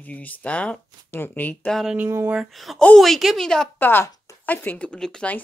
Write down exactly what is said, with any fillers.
use that. I don't need that anymore. Oh, he gave me that back. I think it would look nice